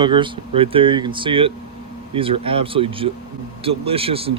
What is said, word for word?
Right there, you can see it. These are absolutely delicious and